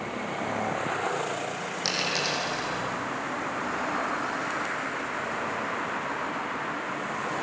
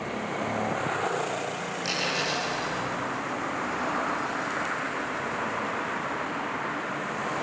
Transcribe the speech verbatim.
(no speech)